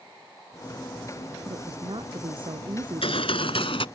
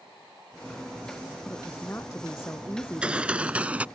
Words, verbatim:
It was not to be so easy, then.